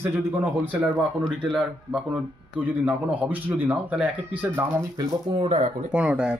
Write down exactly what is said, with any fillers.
যদি কোনো হোলসেলার বা কোনো রিটেলার বা কোনো কেউ যদি না কোনো হবিস্ট যদি নাও তাহলে এক এক পিসের দাম আমি ফেলবো পনেরো টাকা করে পনেরো টাকা